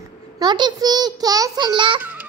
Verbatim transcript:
notification